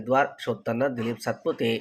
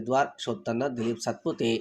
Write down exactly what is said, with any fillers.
द्वार शोधताना दिलीप सातपुते